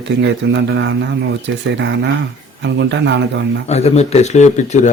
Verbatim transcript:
Thing అవుతుందంట నాన్న, నువ్వు వచ్చేసే నాన్న అనుకుంటా నాన్నతో అన్నా. అయితే మీరు టెస్ట్లు చేయించారు